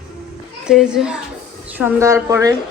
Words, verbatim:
তো এই যে সন্ধ্যার পরে